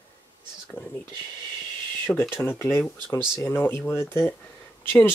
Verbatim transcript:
This is going to need a sugar ton of glue. I was going to say a naughty word there. Change